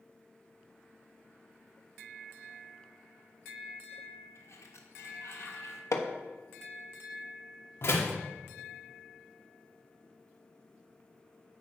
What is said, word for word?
(no speech)